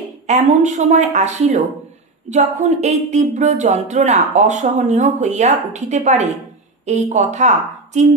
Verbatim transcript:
এমন সময় আসিল যখন এই তীব্র যন্ত্রণা অসহনীয় হইয়া উঠিতে পারে, এই কথা চিন্তা